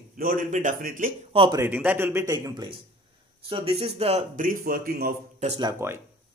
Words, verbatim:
Load will be definitely operating. That will be taking place. So this is the brief working of Tesla coil.